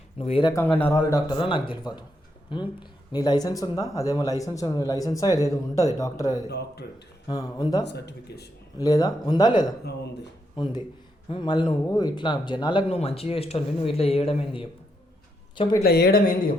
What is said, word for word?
నువ్వు ఏ రకంగా నరాల డాక్టరో నాకు తెలియదు. నీ లైసెన్స్ ఉందా? అదేమో లైసెన్స్ లైసెన్సా ఏదేదో ఉంటుంది డాక్టర్ డాక్టరేట్ ఉందా? సర్టిఫికేషన్ లేదా? ఉందా లేదా? ఉంది ఉంది. మళ్ళీ నువ్వు ఇట్లా జనాలకు నువ్వు మంచి చేసేటోళ్ళు నువ్వు ఇట్లా చేయడం ఏంది చెప్పు చెప్పు ఇట్లా చేయడం ఏంది చెప్పు.